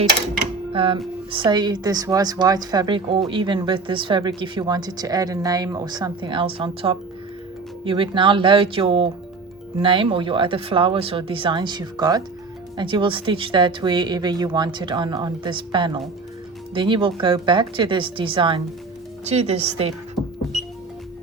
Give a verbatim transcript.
Um, say if this was white fabric, or even with this fabric, if you wanted to add a name or something else on top, you would now load your name or your other flowers or designs you've got, and you will stitch that wherever you want it on, on this panel. Then you will go back to this design, to this step,